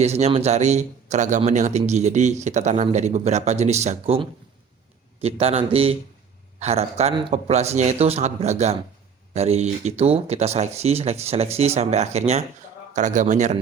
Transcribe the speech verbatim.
biasanya mencari keragaman yang tinggi. Jadi kita tanam dari beberapa jenis jagung, kita nanti harapkan populasinya itu sangat beragam. Dari itu kita seleksi, seleksi, seleksi sampai akhirnya keragamannya rendah.